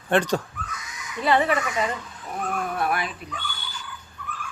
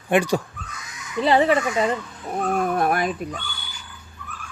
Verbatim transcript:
എടുത്തോ. ഇല്ല, അത് കിടക്കട്ടെ, അത് ആയിട്ടില്ല.